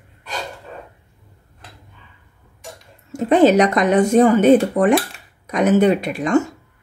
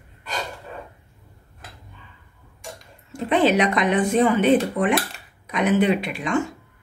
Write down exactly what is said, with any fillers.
இப்போ எல்லா கலர்ஸையும் வந்து இது போல் கலந்து விட்டுடலாம்.